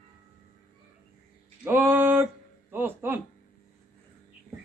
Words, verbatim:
Look, so stand.